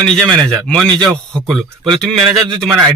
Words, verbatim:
নিজে ম্যানেজার, মই নিজে সকলো বলে তুমি ম্যানেজার যদি তোমার